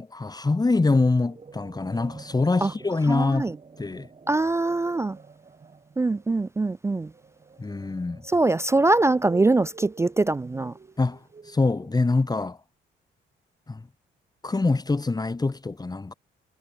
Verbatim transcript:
あ、ハワイでも思ったんかな、なんか空あ、広いなっハワイ。て。ああ、うんうんうんうん。うん。そうや、空なんか見るの好きって言ってたもんな。あ、そう。で、なんか、なん雲一つない時とかなんか